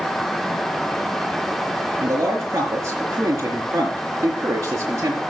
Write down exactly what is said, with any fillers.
And the large profits accruing to the firm encouraged discontentment.